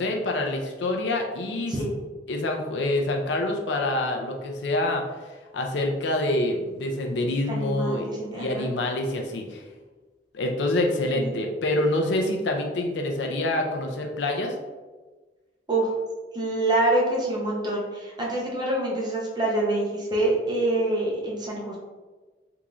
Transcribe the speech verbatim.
para la historia y Sí, eh, San, eh, San Carlos para lo que sea acerca de, de senderismo animales, y ajá. animales y así. Entonces, excelente. Pero no sé si también te interesaría conocer playas. Uf, claro que sí, un montón. Antes de que me recomiendes esas playas, me dijiste eh, en San José.